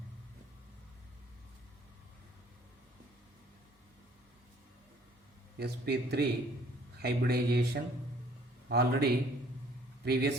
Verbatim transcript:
S P three hybridization already previous